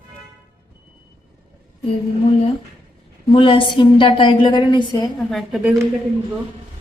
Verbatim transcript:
মূলা মূলা সিম ডাটা এগুলো কেটে নিছে, আমরা একটা বেগুন কেটে নিব।